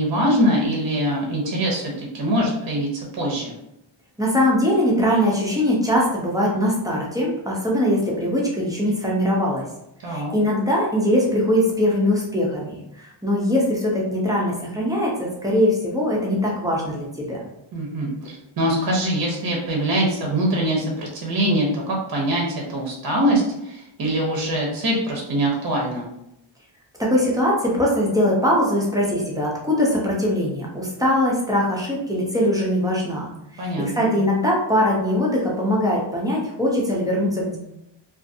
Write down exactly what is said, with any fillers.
важно или интерес все-таки может появиться позже? На самом деле нейтральные ощущения часто бывают на старте, особенно если привычка еще не сформировалась. Так. Иногда интерес приходит с первыми успехами, но если все-таки нейтральность сохраняется, скорее всего, это не так важно для тебя. Мгм. Ну а скажи, если появляется внутреннее сопротивление, то как понять, это усталость или уже цель просто не актуальна? В такой ситуации просто сделай паузу и спроси себя, откуда сопротивление, усталость, страх ошибки или цель уже не важна. И, Понятно. кстати, иногда пара дней отдыха помогает понять, хочется ли вернуться к